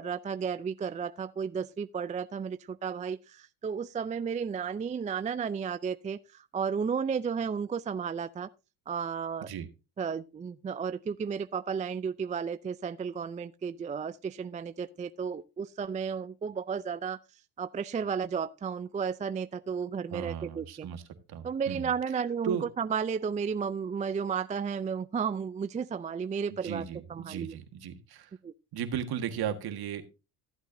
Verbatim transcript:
रहा था, ग्यारहवीं कर रहा था, कोई दसवीं पढ़ रहा था, मेरे छोटा भाई। तो उस समय मेरी नानी, नाना-नानी आ गए थे और उन्होंने जो है उनको सँभाला था। अ जी। अ, न और क्योंकि मेरे पापा लाइन ड्यूटी वाले थे, सेंट्रल गवर्नमेंट के ज अ, स्टेशन मैनेजर थे, तो उस समय उनको बहुत ज़्यादा अ, प्रेशर वाला जॉब था, उनको ऐसा नहीं था कि वो घर में रह के हाँ, देखें। समझ सकता तो हूँ। मेरी हुँ। नाना-नानी तो उनको सँभाले, तो मेरी मम म जो माता हैं, मैं हाँ, मुझे सँभाली, मेरे जी, परिवार को जी। जी, सँभाली। जी, जी। जी। जी, बिल्कुल देखिए आपके लिए